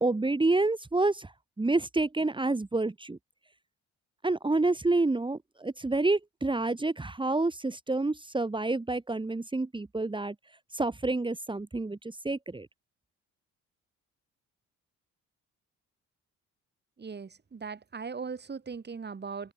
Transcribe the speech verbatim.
obedience was mistaken as virtue. And honestly, no, it's very tragic how systems survive by convincing people that suffering is something which is sacred. Yes, that I also thinking about